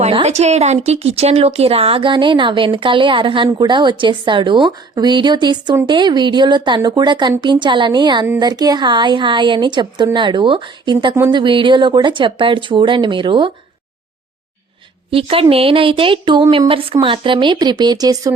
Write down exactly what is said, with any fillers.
వంట చేయడానికి కిచెన్ లోకి రాగానే నా వెనకాలే అర్హాన్ కూడా వచ్చేస్తాడు. వీడియో తీస్తుంటే వీడియోలో తను కూడా కనిపించాలని అందరికీ హాయ్ హాయ్ అని చెప్తున్నాడు. ఇంతకు ముందు వీడియోలో కూడా చెప్పాడు, చూడండి మీరు. ఇక్కడ నేనైతే టూ మెంబర్స్ కి మాత్రమే ప్రిపేర్ చేస్తున్నాను.